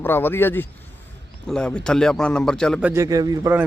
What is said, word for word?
ਭਰਾ ਵਧੀਆ ਜੀ। ਲੈ ਵੀ ਥੱਲੇ ਆਪਣਾ ਨੰਬਰ ਚੱਲ ਪਿਆ, ਜੇ ਕਿ ਵੀਰ ਭਰਾ ਨੇ